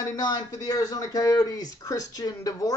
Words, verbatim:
ninety-nine for the Arizona Coyotes, Christian Dvorak.